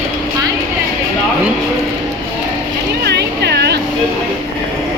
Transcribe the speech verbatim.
വാങ്ങിക്കാം